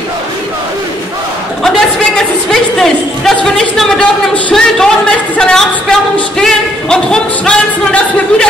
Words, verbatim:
Und deswegen ist es wichtig, dass wir nicht nur mit irgendeinem Schild ohnmächtig an der Absperrung stehen und rumschreien, sondern dass wir wieder